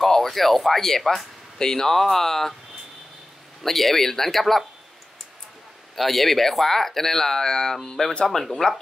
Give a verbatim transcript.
có cái ổ khóa dẹp á thì nó nó dễ bị đánh cắp lắm, à, dễ bị bẻ khóa, cho nên là bên bên shop mình cũng lắp